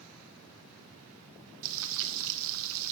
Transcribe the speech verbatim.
(no speech)